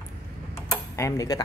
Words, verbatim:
Em để cái